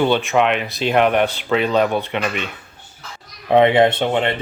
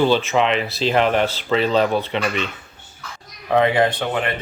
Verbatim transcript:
a try and see how that spray level is going to be. Alright guys, so what I did